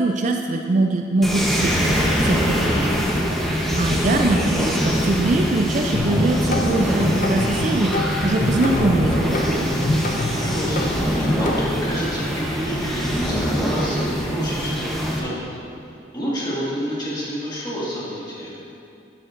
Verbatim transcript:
участвовать могут, могут все. Ярмарка, спортивные чаще появляются в городе, когда соседи уже познакомились. Лучше вот начать с небольшого события.